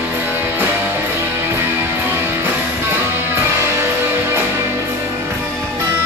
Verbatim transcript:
(no speech)